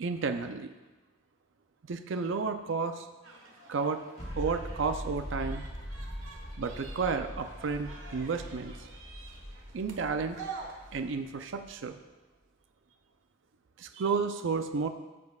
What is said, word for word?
internally. This can lower costs covered over costs over time but require upfront investments in talent and infrastructure. This closed source mo-